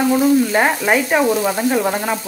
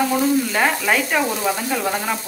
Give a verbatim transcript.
வதங்கணும் இல்லை, லைட்டாக ஒரு வதங்கல் வதங்கினா